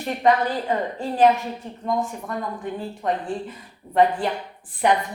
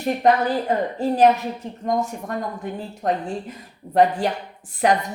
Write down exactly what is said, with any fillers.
J'ai parlé euh, énergétiquement, c'est vraiment de nettoyer, on va dire, sa vie.